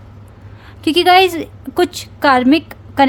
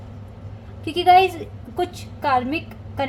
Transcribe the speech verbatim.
क्योंकि गाइज कुछ कार्मिक